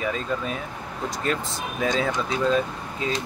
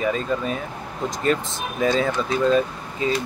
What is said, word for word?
तैयारी कर रहे हैं, कुछ गिफ्ट्स ले रहे हैं प्रतिभा के